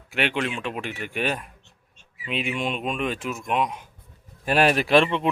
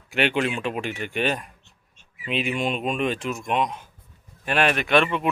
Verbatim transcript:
Grey கோழி முட்டை போட்டுக்கிட்டு இருக்கு. மீதி மூணு கூண்டு வச்சுருக்கோம். ஏன்னா இது கருப்பு